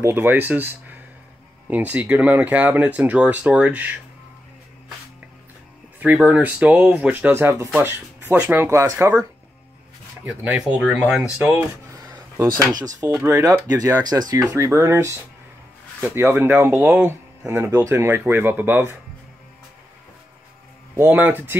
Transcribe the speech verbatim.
devices. You can see a good amount of cabinets and drawer storage. Three burner stove, which does have the flush, flush mount glass cover. You got the knife holder in behind the stove. Those things just fold right up, gives you access to your three burners. Got the oven down below, and then a built-in microwave up above. Wall mounted T V.